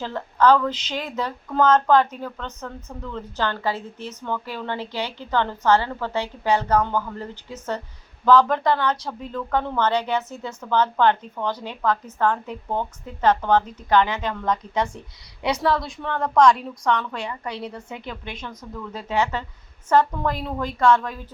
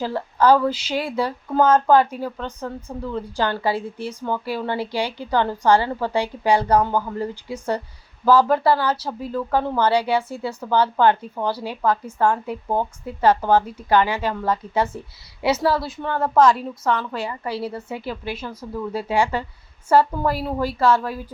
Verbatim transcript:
ਅਵਸ਼ੇਦ ਕੁਮਾਰ ਭਾਰਤੀ ਨੇ ਪ੍ਰਸੰਨ ਸੰਧੂਰ ਦੀ ਜਾਣਕਾਰੀ ਦਿੱਤੀ। ਇਸ ਮੌਕੇ ਉਹਨਾਂ ਨੇ ਕਿਹਾ ਕਿ ਤੁਹਾਨੂੰ ਸਾਰਿਆਂ ਨੂੰ ਪਤਾ ਹੈ ਕਿ ਪਹਿਲਗਾਮ ਹਮਲੇ ਵਿੱਚ ਕਿਸ ਬਾਬਰਤਾ ਨਾਲ ਛੱਬੀ ਲੋਕਾਂ ਨੂੰ ਮਾਰਿਆ ਗਿਆ ਸੀ ਤੇ ਇਸ ਤੋਂ ਬਾਅਦ ਭਾਰਤੀ ਫੌਜ ਨੇ ਪਾਕਿਸਤਾਨ ਤੇ ਪੌਕ ਸਥਿਤ ਅੱਤਵਾਦੀ ਟਿਕਾਣਿਆਂ ਤੇ ਹਮਲਾ ਕੀਤਾ ਸੀ। ਇਸ ਨਾਲ ਦੁਸ਼ਮਣਾਂ ਦਾ ਭਾਰੀ ਨੁਕਸਾਨ ਹੋਇਆ। ਕਈ ਨੇ ਦੱਸਿਆ ਕਿ ਆਪਰੇਸ਼ਨ ਸੰਧੂਰ ਦੇ ਤਹਿਤ ਸੱਤ ਮਈ ਨੂੰ ਹੋਈ ਕਾਰਵਾਈ ਵਿੱਚ